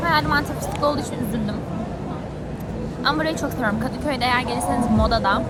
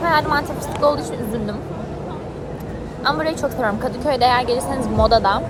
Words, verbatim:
Herhalde Antep fıstıklı olduğu için üzüldüm. Ama burayı çok seviyorum. Kadıköy'de eğer gelirseniz Moda'da